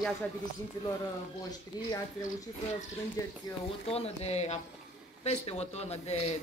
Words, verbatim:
Viața diriginților voștri, ați reușit să strângeți o tonă de, peste o tonă de